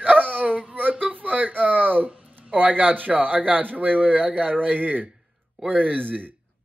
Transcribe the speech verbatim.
Oh, what the fuck? Oh, oh, I got y'all. I got you. Wait, wait, wait. I got it right here. Where is it?